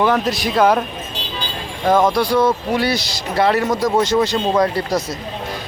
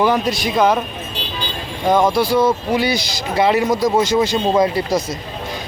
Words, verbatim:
ভোগান্তির শিকার, অথচ পুলিশ গাড়ির মধ্যে বসে বসে মোবাইল টিপতেছে।